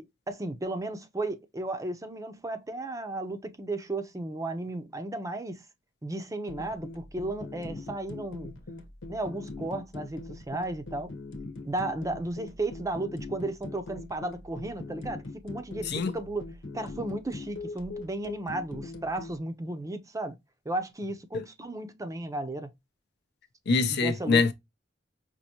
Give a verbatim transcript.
assim, pelo menos foi, eu, se eu não me engano, foi até a luta que deixou, assim, o anime ainda mais disseminado, porque é, saíram, né, alguns cortes nas redes sociais e tal, da, da, dos efeitos da luta, de quando eles estão trocando espadada correndo, tá ligado? Que fica um monte de efeito cabuloso. Cara, foi muito chique, foi muito bem animado, os traços muito bonitos, sabe? Eu acho que isso conquistou muito também a galera. Isso, né?